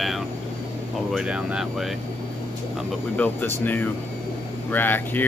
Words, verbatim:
down all the way down that way. Um, but we built this new rack here.